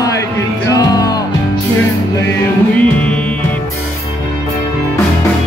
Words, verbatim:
I can talk, gently weep.